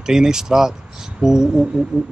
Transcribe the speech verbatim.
tem na estrada. O, o, o,